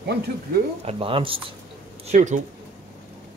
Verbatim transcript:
One, two, blue. Advanced. C O to.